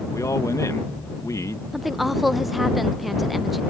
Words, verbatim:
We all went in. We... Something awful has happened, panted Imogen.